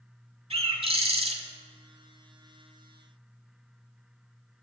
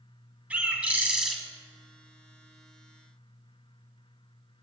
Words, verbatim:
(no speech)